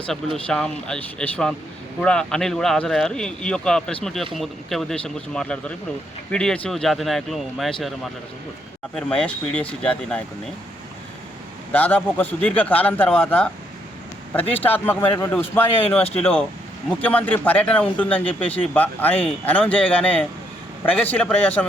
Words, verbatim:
సభ్యులు శ్యామ్, యశ్వంత్ కూడా, అనిల్ కూడా హాజరయ్యారు. ఈ యొక్క ప్రెస్ మీట్ యొక్క ముఖ్య ఉద్దేశం గురించి మాట్లాడతారు. ఇప్పుడు పీడిఎస్ జాతీయ నాయకులు మహేష్ గారు మాట్లాడుతున్నారు. నా పేరు మహేష్, పీడిఎస్ జాతీయ నాయకుడిని. దాదాపు ఒక సుదీర్ఘ కాలం తర్వాత ప్రతిష్టాత్మకమైనటువంటి ఉస్మానియా యూనివర్సిటీలో ముఖ్యమంత్రి పర్యటన ఉంటుందని చెప్పేసి బా అని అనౌన్స్ చేయగానే ప్రగతిశీల ప్రజాస్వామ్య